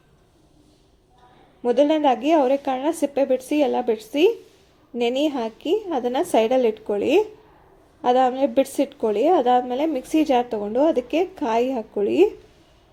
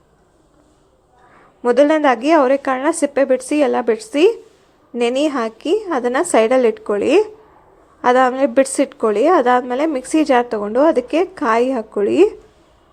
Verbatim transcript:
ಮೊದಲನೇದಾಗಿ ಅವರೆಕಾಳನ್ನ ಸಿಪ್ಪೆ ಬಿಡಿಸಿ ಎಲ್ಲ ಬಿಡಿಸಿ ನೆನೆ ಹಾಕಿ ಅದನ್ನು ಸೈಡಲ್ಲಿ ಇಟ್ಕೊಳ್ಳಿ. ಅದಾದಮೇಲೆ ಬಿಡಿಸಿಟ್ಕೊಳ್ಳಿ. ಅದಾದಮೇಲೆ ಮಿಕ್ಸಿ ಜಾರ್ ತೊಗೊಂಡು ಅದಕ್ಕೆ ಕಾಯಿ ಹಾಕ್ಕೊಳ್ಳಿ.